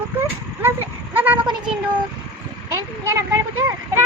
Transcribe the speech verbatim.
Mas, mama ko ni Jindo. And yan, nagkarap ko dyan.